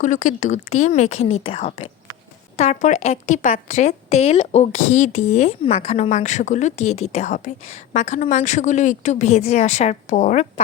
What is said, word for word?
সবগুলোকে দুধ দিয়ে মেখে নিতে হবে। তারপর একটি পাত্রে তেল ও ঘি দিয়ে মাখানো মাংসগুলো দিয়ে দিতে হবে। মাখানো মাংসগুলো একটু ভেজে আসার পর